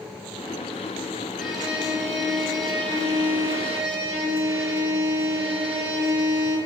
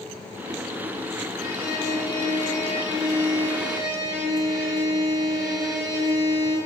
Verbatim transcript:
(no speech)